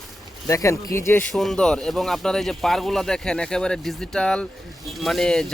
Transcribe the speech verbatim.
দেখেন কি যে সুন্দর, এবং আপনারা এই যে পারগুলা দেখেন একেবারে ডিজিটাল মানে